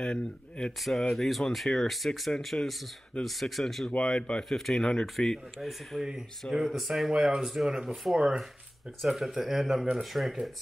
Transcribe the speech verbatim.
And it's uh, these ones here are six inches. This is six inches wide by fifteen hundred feet. Basically, so, do it the same way I was doing it before, except at the end I'm going to shrink it.